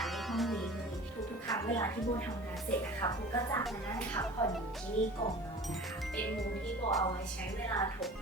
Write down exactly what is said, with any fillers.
ในห้องนี้เลยทุกๆครั้งเวลาที่โบทำงานเสร็จนะคะโบก็จะมานั่งพักผ่อนอยู่ที่นี่ก่อนนอนนะคะเป็นมุมที่โบเอาไว้ใช้เวลาถก